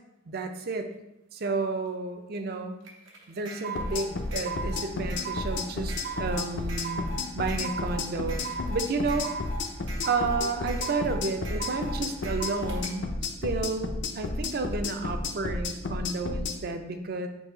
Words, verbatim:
That's it. So, you know, there's a big uh, disadvantage of just um, buying a condo. But, you know, uh, I thought of it. If I'm just alone, still, I think I'm gonna opt for a condo instead because